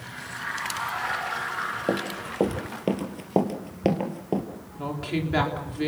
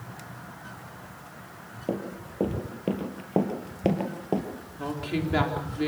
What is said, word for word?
Now kick back.